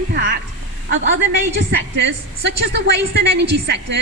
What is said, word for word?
impact of other major sectors, such as the waste and energy sectors,